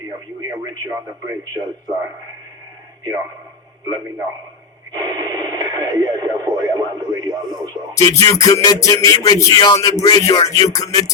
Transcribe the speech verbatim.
You know, if you hear Richard on the bridge, just, uh, you know, let me know. Yes, I'm on the radio, I know so. Did you commit to meet Richie on the bridge, or did you commit to